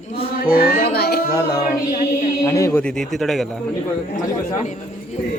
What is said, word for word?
हो झाला आणि एक होती ती ती तडे गेला